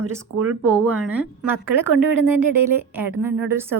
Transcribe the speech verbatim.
ഒരു സ്കൂളിൽ പോവുകയാണ്. മക്കളെ കൊണ്ടുവിടുന്നതിൻ്റെ ഇടയിൽ ഏട്ടൻ എന്നോടൊരു